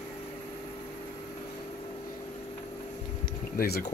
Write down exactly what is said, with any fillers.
These are